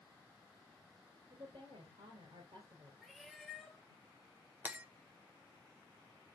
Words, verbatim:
The bears honor our festival.